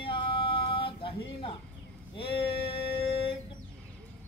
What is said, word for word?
दहीना एक